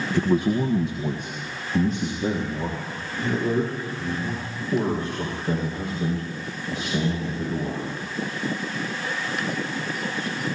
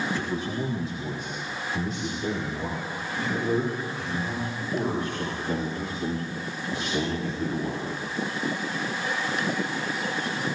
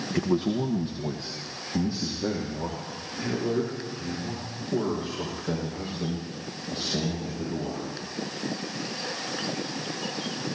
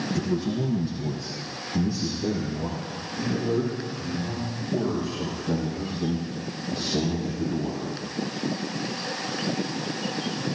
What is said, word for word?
It was a woman's voice. Missus Barrymore. Hitler. Words from her husband. A song to the door.